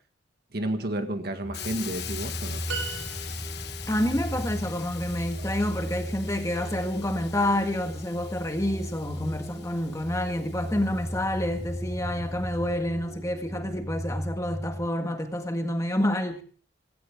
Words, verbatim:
Tiene mucho que ver con que haya más gente, decís vos, ¿o no? A mí me pasa eso, como que me distraigo porque hay gente que hace algún comentario, entonces vos te reís o conversás con, con alguien, tipo, este no me sale, este sí, ay, acá me duele, no sé qué, fíjate si puedes hacerlo de esta forma, te está saliendo medio mal.